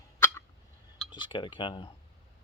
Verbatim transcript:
Just got to kind of